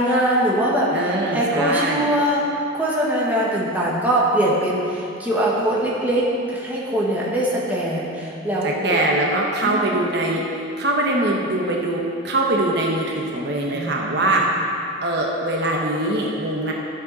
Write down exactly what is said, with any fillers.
งานหรือว่าแบบอาแอปใชโบรชัวร์โฆษณางานต่างๆก็เปลี่ยนเป็น คิว อาร์ Code เล็กๆให้คนเนี่ยได้สแกนแล้วสแกนแล้วก็เข้าไปดูในเข้าไปในมือดูไปดูเข้าไปดูในมือถือของตัวเองเลยค่ะว่าเออเวลานี้มุมนั้น